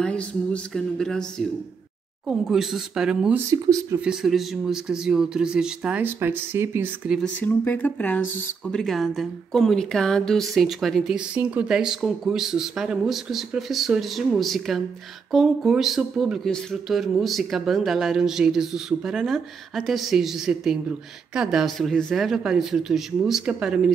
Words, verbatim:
Mais música no Brasil. Concursos para músicos, professores de músicas e outros editais. Participe, inscreva-se, não perca prazos. Obrigada. Comunicado cento e quarenta e cinco, dez concursos para músicos e professores de música. Concurso público instrutor música Banda Laranjeiras do Sul Paraná até seis de setembro. Cadastro reserva para instrutor de música para